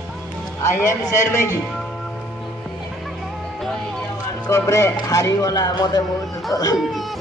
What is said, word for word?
I am Servegi. Kobre hari wala mo de mo